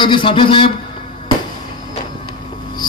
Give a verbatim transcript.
Sathe Saheb